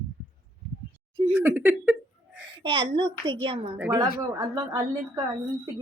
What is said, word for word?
ಏ ಅಲ್ಲಿ ಹೋಗಿ ತೆಗಿಯಮ್ಮ ಒಳಗ ಅಲ್ಲ ಅಲ್ಲಿ ಅಲ್ಲಿ